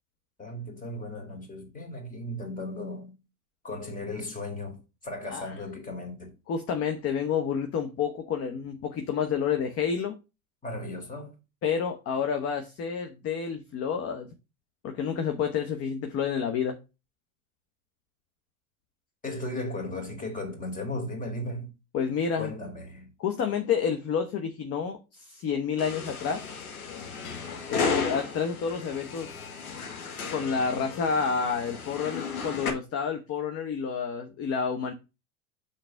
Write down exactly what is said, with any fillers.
tal? ¿Qué tal? Buenas noches. Bien, aquí intentando conciliar el sueño, fracasando Ah, épicamente. justamente vengo a aburrirte un poco con el- un poquito más de lore de Halo, Maravilloso. pero ahora va a ser del Flood, porque nunca se puede tener suficiente Flood en la vida. Estoy de acuerdo, así que comencemos. Dime, dime. Pues mira, Cuéntame. justamente el Flood se originó cien mil años atrás, eh, atrás de todos los eventos con la raza, el Forerunner, cuando estaba el Forerunner y, la- y la humanidad.